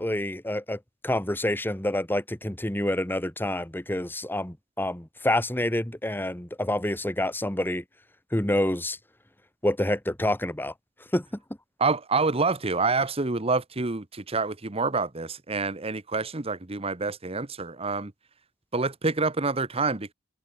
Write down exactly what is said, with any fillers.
a, a conversation that I'd like to continue at another time, because I'm I'm fascinated, and I've obviously got somebody who knows what the heck they're talking about. I I would love to. I absolutely would love to to chat with you more about this, and any questions I can do my best to answer. Um, but let's pick it up another time, because